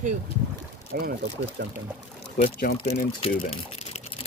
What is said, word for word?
Two. I want to go cliff jumping. Cliff jumping and tubing.